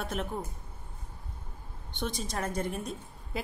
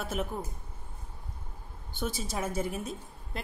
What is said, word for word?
సూచించడం జరిగింది.